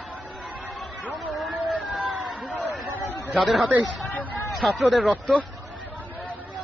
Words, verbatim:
যাদের হাতে ছাত্রদের রক্ত,